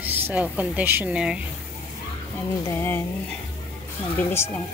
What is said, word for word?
So, conditioner. And then, mabilis lang